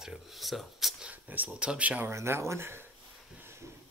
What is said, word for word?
through. So nice little tub shower in that one.